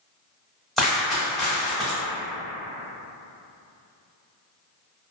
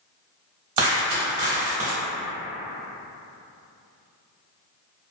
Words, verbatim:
(no speech)